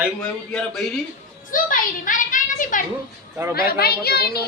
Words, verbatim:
ભાઈ હું એવું ત્યારે બૈરી શું બૈરી મારે કાઈ નથી પડતું તારો ભાઈ ગયો